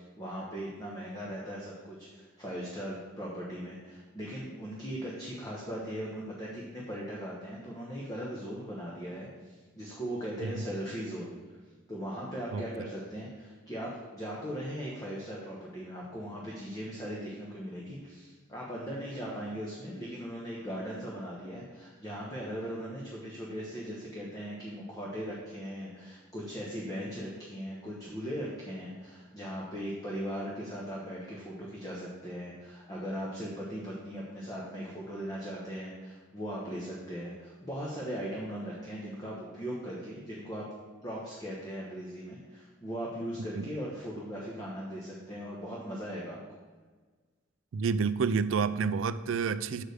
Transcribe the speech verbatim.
वहाँ पे इतना महंगा रहता है सब कुछ फाइव स्टार प्रॉपर्टी में। लेकिन उनकी एक अच्छी खास बात यह है, उन्हें पता है कि इतने पर्यटक आते हैं, तो उन्होंने एक अलग जोन बना दिया है जिसको वो कहते हैं हम्म। Selfie zone. तो वहाँ पे आप क्या कर ओके। सकते हैं कि आप जा तो रहे हैं एक फाइव स्टार प्रॉपर्टी में, आपको वहाँ पे चीज़ें भी सारी देखने को मिलेगी, आप अंदर नहीं जा पाएंगे उसमें, लेकिन उन्होंने एक गार्डन सा बना दिया है जहाँ पे अलग अलग उन्होंने छोटे छोटे से, जैसे कहते हैं कि मुखौटे रखे हैं, कुछ ऐसी बेंच रखी हैं, कुछ झूले रखे हैं जहाँ पे एक परिवार के साथ आप बैठ के फोटो खिंचा सकते हैं। अगर आप सिर्फ पति पत्नी अपने साथ में एक फोटो लेना चाहते हैं, वो आप ले सकते हैं। बहुत सारे आइटम उन्होंने रखे हैं जिनका आप उपयोग करके, जिनको आप प्रॉप्स कहते हैं अंग्रेजी में, वो आप यूज़ करके और फोटोग्राफी का आनंद ले सकते हैं और बहुत मज़ा आएगा आपको। जी बिल्कुल, ये तो आपने बहुत अच्छी